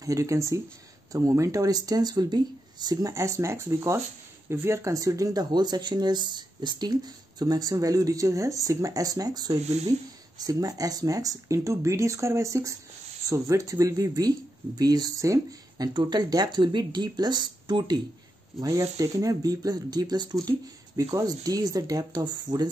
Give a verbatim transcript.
here you can see the moment of resistance will be sigma S max, because if we are considering the whole section as steel, so maximum value reaches as sigma S max, so it will be sigma S max into B D square by six. So width will be V, V is same, and total depth will be D plus two T. Why I have taken here B plus D plus two T? Because D is the depth of wooden